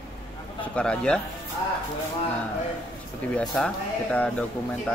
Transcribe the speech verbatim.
Sukaraja. Nah, seperti biasa kita dokumentasi